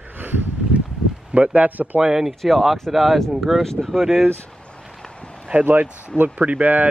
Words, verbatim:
But that's the plan. You can see how oxidized and gross the hood is. Headlights look pretty bad.